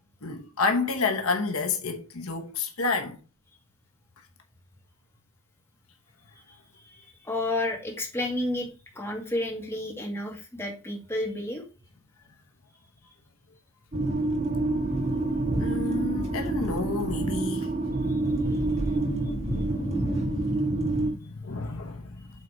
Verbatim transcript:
until and unless it looks planned. Or explaining it confidently enough that people believe. Mm, I don't know, maybe